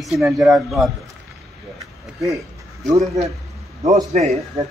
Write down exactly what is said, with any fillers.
in Hyderabad. Okay, during the, those days, the